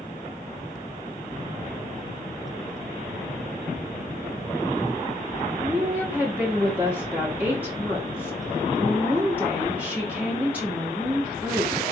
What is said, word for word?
Amelia had been with us about eight months, when one day she came into my room hurriedly.